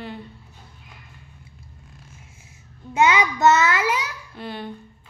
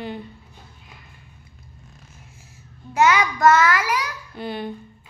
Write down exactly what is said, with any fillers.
Mm. The ball mm.